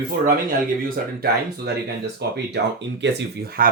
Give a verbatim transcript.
Before rubbing, I'll give you certain time so that you can just copy it down in case if you have